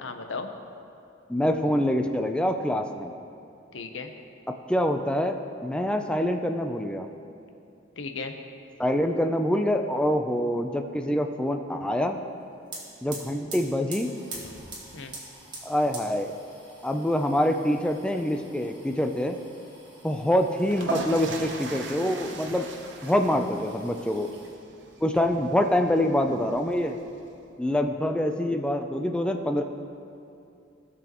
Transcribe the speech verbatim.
हाँ बताओ। मैं फोन लेके चला गया और क्लास में। ठीक है। अब क्या होता है, मैं यार साइलेंट करना भूल गया। ठीक है। साइलेंट करना भूल गया, ओहो, जब किसी का फोन आया, जब घंटी बजी, हम्म। आय हाय। अब हमारे टीचर थे, इंग्लिश के टीचर थे, बहुत ही मतलब स्ट्रिक्ट टीचर थे वो, मतलब बहुत मारते थे सब बच्चों को। उस टाइम, बहुत टाइम पहले की बात बता रहा हूँ मैं ये, लगभग ऐसी ये बात होगी दो हज़ार पंद्रह